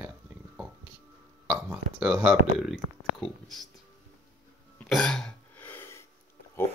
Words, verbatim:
Henning och Amat. Ja, här blir det riktigt komiskt. Hopp.